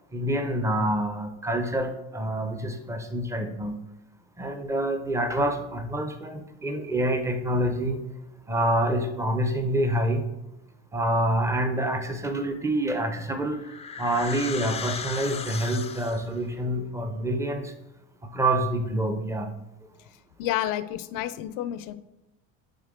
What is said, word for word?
Indian uh, culture uh, which is present right now. And uh, the advance, advancement in A I technology uh, is promisingly high, uh, and accessibility accessible uh, only uh, personalized health uh, solution for millions across the globe. Yeah. Yeah, like it's nice information.